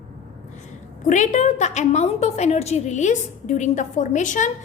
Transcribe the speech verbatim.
Greater the amount of energy released during the formation,